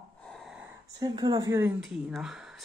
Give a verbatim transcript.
Sempre la Fiorentina.